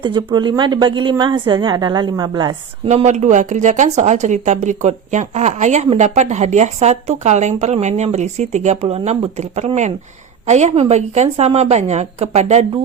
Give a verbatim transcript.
tujuh puluh lima dibagi lima hasilnya adalah lima belas. Nomor dua, kerjakan soal cerita berikut. Yang A, ayah mendapat hadiah satu kaleng permen yang berisi tiga puluh enam butir permen. Ayah membagikan sama banyak kepada dua